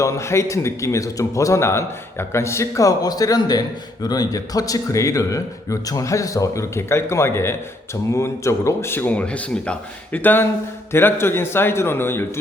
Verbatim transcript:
하이튼 느낌에서 좀 벗어난 약간 시크하고 세련된 이런 이제 터치 그레이를 요청을 하셔서 이렇게 깔끔하게 전문적으로 시공을 했습니다. 일단 대략적인 사이즈로는 열두